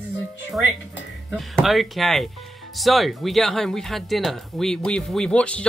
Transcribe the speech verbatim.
This is a trick. Okay, so we get home, we've had dinner, we, we've we've watched